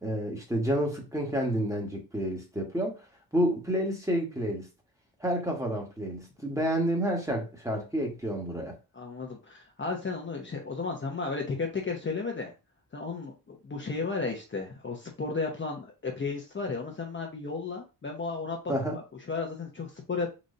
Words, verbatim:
e, işte canım sıkkınken dinlenecek playlist yapıyorum. Bu playlist şey playlist. Her kafadan playlist. Beğendiğim her şarkı, şarkıyı ekliyorum buraya. Anladım. Abi sen onu şey, o zaman sen bana böyle teker teker söyleme de sen onun bu şeyi var ya işte o sporda yapılan e, playlist var ya onu sen bana bir yolla. Ben bu ona bak. Şu an zaten çok spor yap,